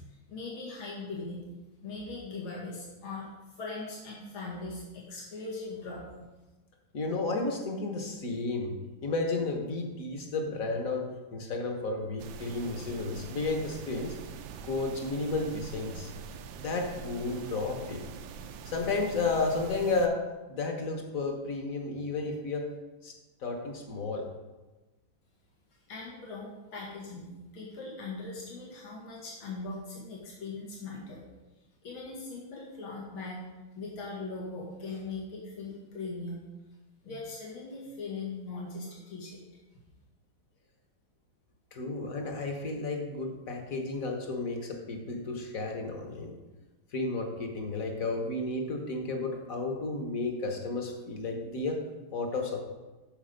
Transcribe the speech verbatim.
Maybe high billing, maybe giveaways, or friends and family's exclusive drop. You know, I was thinking the same. Imagine the we tease the brand on Instagram for a week, clean visuals. Behind the screens, codes, minimal designs. That would drop it. Sometimes uh, something uh, that looks per premium, even if we are starting small. And bro, packaging. People underestimate how much unboxing experience matter. Even a simple cloth bag with our logo can make it feel premium. We are selling a feeling, not just a t-shirt. True, and I feel like good packaging also makes up people to share in online. Free marketing, like uh, we need to think about how to make customers feel like they are part of something.